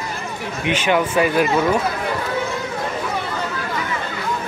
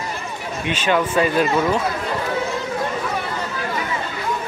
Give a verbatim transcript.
বিশাল সাইজের গরু।